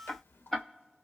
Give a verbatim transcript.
(no speech)